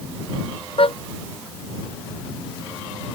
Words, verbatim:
(no speech)